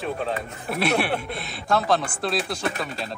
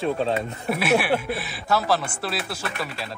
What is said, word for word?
からね短波のストレートショットみたいな